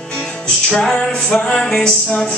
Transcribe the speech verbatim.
was trying to find me something